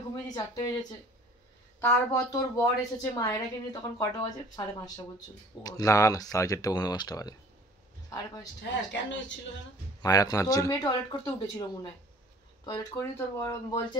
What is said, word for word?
ঘুমিয়েছি চারটে হয়ে গেছে। তারপর তোর বর এসেছে মায়েরাকে নিয়ে, তখন কটা বাজে? সাড়ে পাঁচটা পর্যন্ত। না না সাড়ে চারটে পৌনে পাঁচটা বাজে। সাড়ে পাঁচটা? হ্যাঁ কেন এসেছিল? কেন মায়েরা তো মেয়ে টয়লেট করতে উঠেছিল মনে হয়, টয়লেট করি তোর বর বলছে